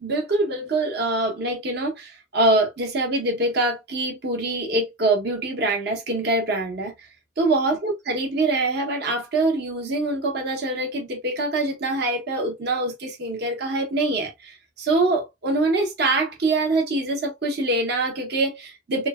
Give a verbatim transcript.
बिल्कुल, बिल्कुल अ, like you know अ, जैसे अभी दीपिका की पूरी एक ब्यूटी ब्रांड है, स्किन केयर ब्रांड है, तो बहुत लोग खरीद भी रहे हैं बट आफ्टर यूजिंग उनको पता चल रहा है कि दीपिका का जितना हाइप है उतना उसकी स्किन केयर का हाइप नहीं है। सो so, उन्होंने स्टार्ट किया था चीज़ें सब कुछ लेना क्योंकि दीपिका